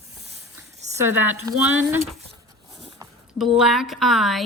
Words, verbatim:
So that one black eye